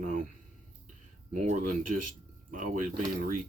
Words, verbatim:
you know, more than just always being re